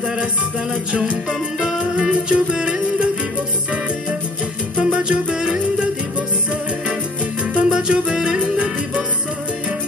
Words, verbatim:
Restana c'è un bambaggio perenda di Bossaia, bambaggio perenda di Bossaia, bambaggio perenda di Bossaia.